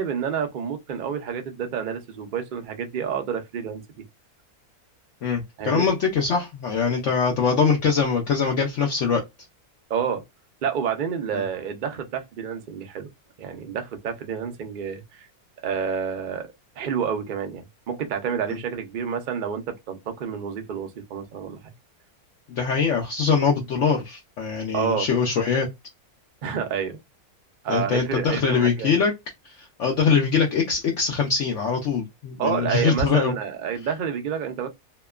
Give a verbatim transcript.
ان انا اكون متقن قوي الحاجات الداتا اناليسيس وبايثون والحاجات دي اقدر افريلانس بيه. مم. كلام فاهمني؟ منطقي صح، يعني انت هتبقى ضامن كذا كذا مجال في نفس الوقت. اه لا وبعدين ال- مم. الدخل بتاع الفريلانسنج حلو، يعني الدخل بتاع الفريلانسنج آه حلو قوي كمان، يعني ممكن تعتمد عليه بشكل كبير مثلا لو انت بتنتقل من وظيفه لوظيفه مثلا ولا حاجه. ده حقيقة، خصوصا ان هو بالدولار، يعني اه شيء وشويات. ايوه. يعني آه انت انت هيفرق الدخل هيفرق اللي معاك جامد. بيجيلك، او الدخل اللي بيجيلك اكس اكس خمسين على طول، اه يعني لا هي غير طبيعي. مثلا الدخل اللي بيجي لك انت